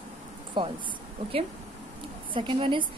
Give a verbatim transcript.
false. Okay. Second one is